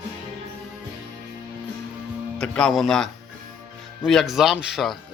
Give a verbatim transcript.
Така вона, ну як замша.